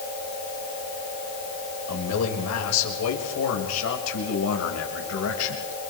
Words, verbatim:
A milling mass of white form shot through the water in every direction.